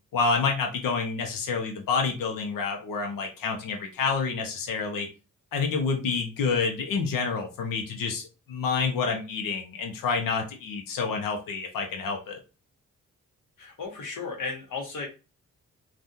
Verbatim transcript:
while I might not be going necessarily the bodybuilding route where I'm like counting every calorie necessarily, I think it would be good in general for me to just mind what I'm eating and try not to eat so unhealthy if I can help it. Oh, for sure. And I'll say